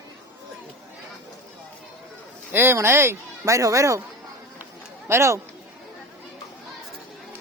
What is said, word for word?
এ মানে এই বাইরে হও বাইরে হও বাইরে হও